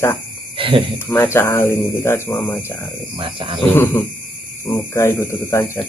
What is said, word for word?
Cak maca alim, kita cuma maca alim. Maca alim. Semoga ikut-ikutan jadi